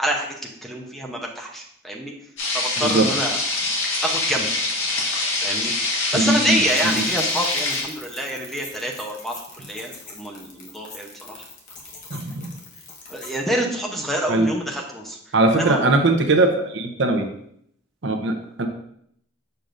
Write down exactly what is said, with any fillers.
على الحاجات اللي بيتكلموا فيها ما برتاحش فاهمني، فبضطر ان بالظبط. انا اخد جنب فاهمني. بس انا ليا يعني ليا اصحاب يعني الحمد لله يعني ليا ثلاثه او اربعه في الكليه هم النضاف يعني بصراحه، يعني دايره صحابي صغيره قوي من يوم حلو. ما دخلت مصر على فكره انما انا كنت كده في ايام ثانوي. أنا- أنا-